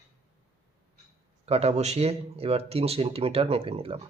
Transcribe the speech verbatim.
কাটা বসিয়ে এবার তিন সেন্টিমিটার মেপে নিলাম।